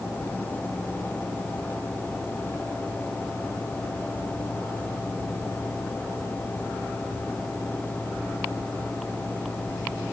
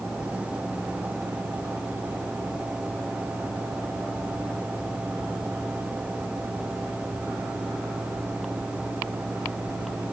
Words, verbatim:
(no speech)